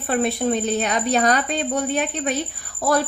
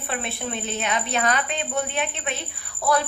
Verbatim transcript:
Information मिली है। अब यहाँ पे बोल दिया कि भाई ऑल